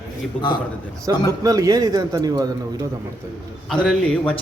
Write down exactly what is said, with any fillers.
ಈ ಬುಕ್ ಬರೆದಿದ್ದೇನೆ. ಸರ್ ಬುಕ್ನಲ್ಲಿ ಏನಿದೆ ಅಂತ ನೀವು ಅದನ್ನು ವಿರೋಧ ಮಾಡ್ತಾ ಇದ್ದೀರಿ? ಅದರಲ್ಲಿ ವಚನ